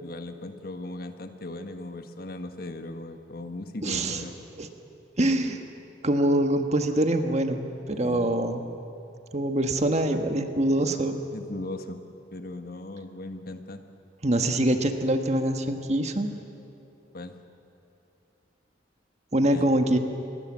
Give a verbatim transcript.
Igual lo encuentro como cantante bueno y como persona, no sé, pero como, como músico. Como compositor es bueno, pero como persona igual es dudoso. Es dudoso, pero no, buen cantante. No sé si cachaste la última canción que hizo. ¿Cuál? Una como que